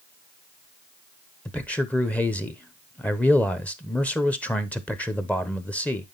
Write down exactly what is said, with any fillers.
The picture grew hazy. I realized Mercer was trying to picture the bottom of the sea.